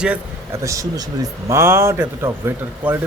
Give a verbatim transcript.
এত সুন্দর সুন্দর স্মার্ট এতটা বেটার কোয়ালিটি